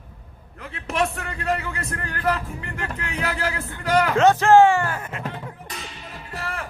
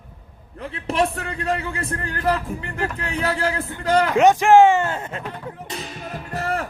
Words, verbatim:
여기 버스를 기다리고 계시는 일반 국민들께 이야기하겠습니다. 그렇지!